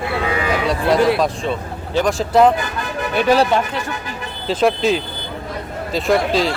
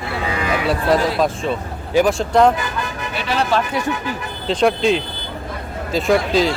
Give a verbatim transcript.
এক লাখ ছয় হাজার পাঁচশো। এ বছরটা এটা হলো বাট তেষট্টি তেষট্টি তেষট্টি